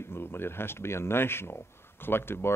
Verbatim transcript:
movement. It has to be a national collective bargaining